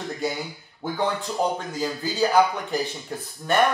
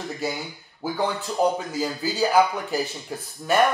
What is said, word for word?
the game, we're going to open the NVIDIA application because now